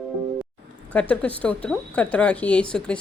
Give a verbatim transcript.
கர்த்தருக்கு ஸ்தோத்திரம். கர்த்தராகிய இயேசு கிறிஸ்து